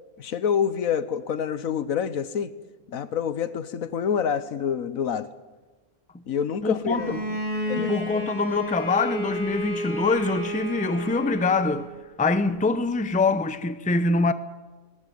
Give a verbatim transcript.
Chega a ouvir, a- qu- quando era um jogo grande assim, dava pra ouvir a torcida comemorar assim do, do lado. E eu nunca Por fui. conta, por conta do meu trabalho, em dois mil e vinte e dois, eu tive, eu fui obrigado a ir em todos os jogos que teve no Maracanã.